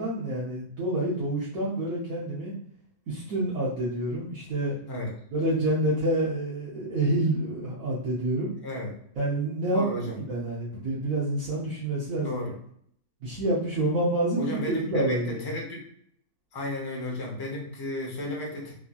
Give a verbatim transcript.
yani dolayı doğuştan böyle kendimi üstün addediyorum. İşte Evet. böyle cennete e, ehil addediyorum. Evet. Yani ne Doğru yaptım ki hocam. ben, hani bir, biraz insan düşünmesi lazım. Doğru. Bir şey yapmış olmam lazım ki Hocam benim kötü demekte davranayım. tereddüt aynen öyle hocam. Benim e, söylemekte